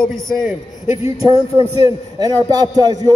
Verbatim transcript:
will be saved. If you turn from sin and are baptized, you'll